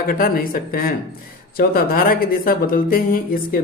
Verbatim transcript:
घटा नहीं सकते हैं। चौथा, धारा की दिशा बदलते ही इसके